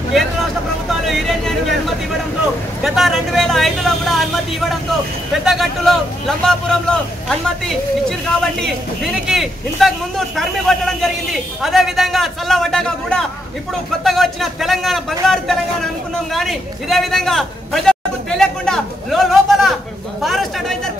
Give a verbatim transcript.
కేంద్ర రాష్ట్ర ప్రభుత్వాలు యురేనియానికి అనుమతి ఇవ్వడంతో గత రెండు వేల ఐదులో కూడా అనుమతి ఇవ్వడంతో పెద్దగట్టులో లంబాపురంలో అనుమతి ఇచ్చారు కాబట్టి దీనికి ఇంతకు ముందు తరిమి కొట్టడం జరిగింది. అదే విధంగా చల్లబడ్డాక కూడా ఇప్పుడు కొత్తగా వచ్చిన తెలంగాణ బంగారు తెలంగాణ అనుకున్నాం కానీ ఇదే విధంగా ప్రజలకు తెలియకుండా లోపల ఫారెస్ట్ అడ్వైజర్